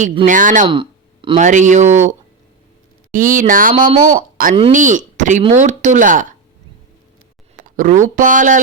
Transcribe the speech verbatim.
జ్ఞానం మరియు ఈ నామము అన్ని త్రిమూర్తుల రూపాల